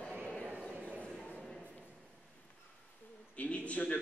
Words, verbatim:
Inizio del